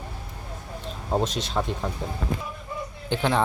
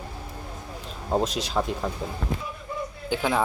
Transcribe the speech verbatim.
অবশ্যই সাথে থাকবেন। এখানে